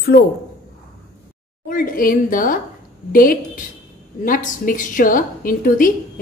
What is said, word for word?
flow. Fold in the date nuts mixture into the